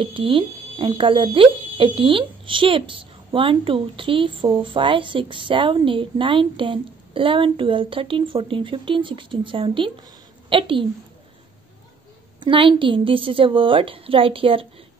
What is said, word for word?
eighteen and color the eighteen shapes. one, two, three, four, five, six, seven, eight, nine, ten, eleven, twelve, thirteen, fourteen, fifteen, sixteen, seventeen, eighteen, nineteen. This is a word. Write here